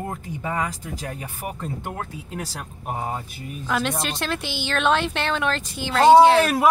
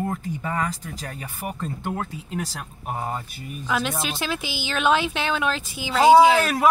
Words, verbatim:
Dirty bastard, yeah, you fucking dirty innocent. Oh, Jesus. Uh, Mister Yeah, Timothy, you're live now on R T E Radio. Hi, and